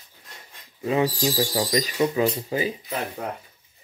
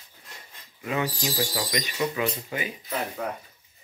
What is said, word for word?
Prontinho, pessoal. O peixe ficou pronto, não foi? Tá, vai.